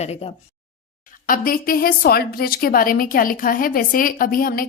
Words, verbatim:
करेगा। अब देखते हैं सॉल्ट ब्रिज के बारे में क्या लिखा है। वैसे अभी हमने